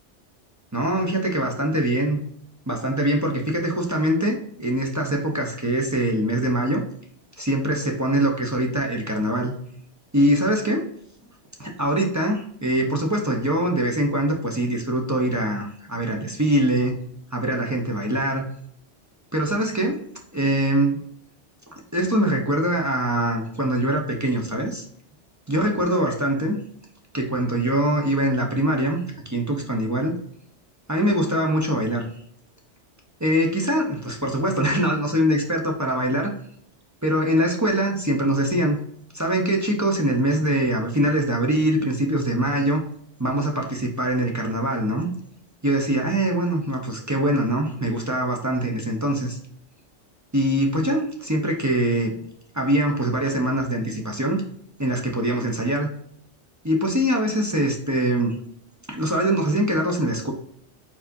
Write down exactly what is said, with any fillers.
No, fíjate que bastante bien, bastante bien, porque fíjate justamente en estas épocas que es el mes de mayo, siempre se pone lo que es ahorita el carnaval. Y ¿sabes qué? Ahorita, eh, por supuesto, yo de vez en cuando pues sí disfruto ir a, a ver al desfile, a ver a la gente bailar, pero ¿sabes qué? Eh, esto me recuerda a cuando yo era pequeño, ¿sabes? Yo recuerdo bastante que cuando yo iba en la primaria, aquí en Tuxpan igual, a mí me gustaba mucho bailar. Eh, quizá, pues por supuesto, no, no soy un experto para bailar, pero en la escuela siempre nos decían, ¿saben qué chicos? En el mes de a finales de abril, principios de mayo, vamos a participar en el carnaval, ¿no? Yo decía, eh, bueno, no, pues qué bueno, ¿no? Me gustaba bastante en ese entonces. Y pues ya, siempre que habían pues varias semanas de anticipación en las que podíamos ensayar. Y pues sí, a veces este, los horarios nos hacían quedarnos en la escuela